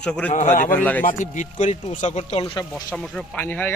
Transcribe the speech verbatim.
করে মাটি বিট করে একটু উঁচা করতে অনেক সময় বর্ষা মৌসুমে পানি হয়।